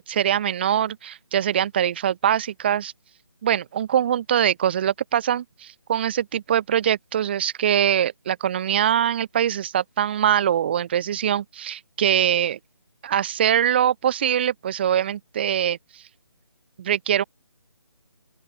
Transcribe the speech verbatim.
sería menor, ya serían tarifas básicas. Bueno, un conjunto de cosas. Lo que pasa con este tipo de proyectos es que la economía en el país está tan mal o, o en recesión que hacer lo posible, pues obviamente requiere